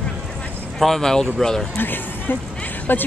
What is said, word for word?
Probably my older brother. Okay.